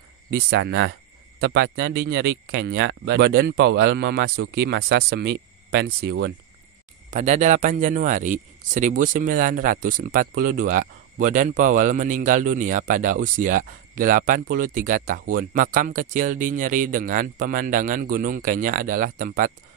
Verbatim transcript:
di sana, tepatnya di Nyeri, Kenya. Baden Powell memasuki masa semi pensiun. Pada delapan Januari seribu sembilan ratus empat puluh dua, Baden Powell meninggal dunia pada usia delapan puluh tiga tahun. Makam kecil di Nyeri dengan pemandangan Gunung Kenya adalah tempat